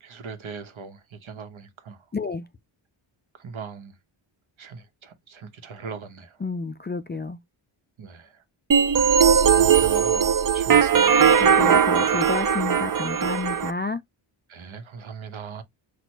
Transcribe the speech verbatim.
기술에 대해서 얘기하다 보니까 네. 금방 시간이 자 재밌게 잘 흘러갔네요. 음 그러게요. 네. 대화 너무 즐거웠습니다. 저도 즐거웠습니다. 감사합니다. 네 감사합니다.